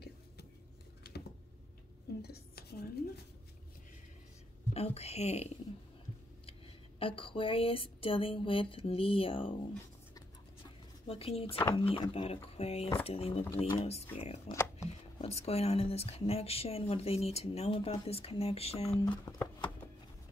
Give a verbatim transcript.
And this one. Okay. Aquarius dealing with Leo. What can you tell me about Aquarius dealing with Leo, Spirit? What, what's going on in this connection? What do they need to know about this connection?